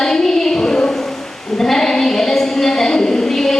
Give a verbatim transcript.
ధరణి వెలసిన తండ్రి